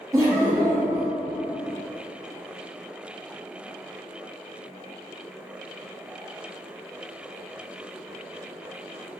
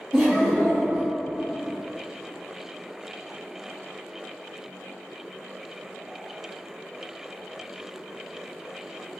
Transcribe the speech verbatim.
(no speech)